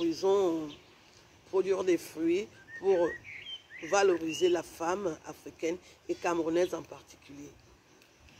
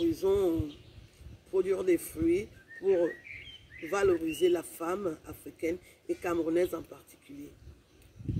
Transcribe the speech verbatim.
Ils ont produit des fruits pour valoriser la femme africaine et camerounaise en particulier.